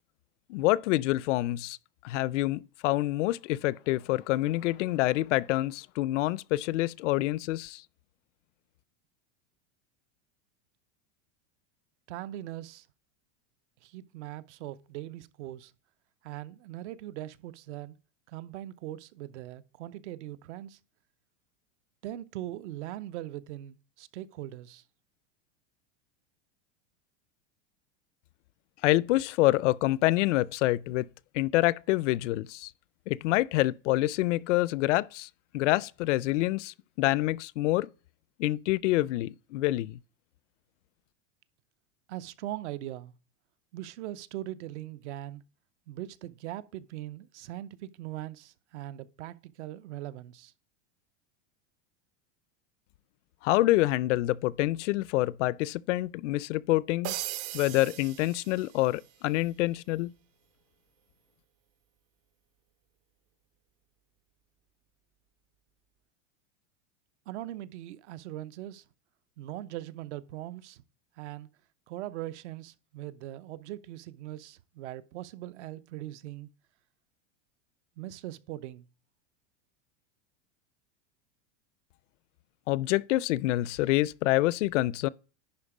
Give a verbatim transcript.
What visual forms have you found most effective for communicating diary patterns to non specialist audiences? Timeliness, heat maps of daily scores, and narrative dashboards that combine codes with the quantitative trends tend to land well within stakeholders. I'll push for a companion website with interactive visuals. It might help policymakers grasp, grasp resilience dynamics more intuitively. Really. A strong idea. Visual storytelling can bridge the gap between scientific nuance and practical relevance. How do you handle the potential for participant misreporting, whether intentional or unintentional? Anonymity assurances, non judgmental prompts, and collaborations with the objective signals where possible help reducing misreporting. Objective signals raise privacy concerns